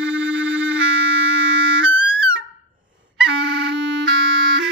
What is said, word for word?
(no speech)